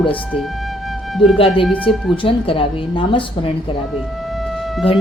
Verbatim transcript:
असते. दुर्गादेवीचे पूजन करावे, नामस्मरण करावे.